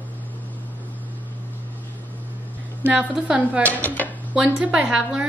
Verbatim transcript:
Now for the fun part. One tip I have learned